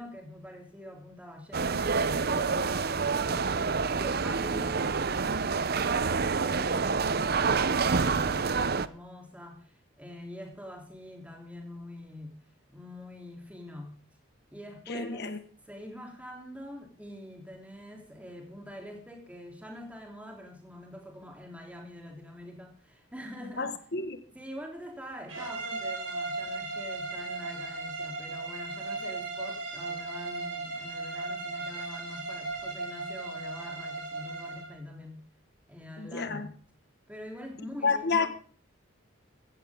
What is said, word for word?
Que es muy parecido a Punta Ballena. Hermosa. Eh, y es todo así también muy, muy fino. Y después seguís bajando y tenés eh, Punta del Este, que ya no está de moda, pero en su momento fue como el Miami de Latinoamérica. ¿Ah, sí? Sí, igualmente está, está bastante de moda, o sea, no es que está en la decadencia, pero bueno, ya no es el spot a donde van en el verano, sino que ahora van más para José Ignacio o La Barra, que es un lugar que está ahí también eh, al lado. Yeah. Pero igual es muy lindo.